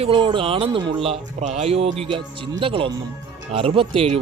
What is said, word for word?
ോട് ആണെന്നുമുള്ള പ്രായോഗിക ചിന്തകളൊന്നും അറുപത്തേഴ്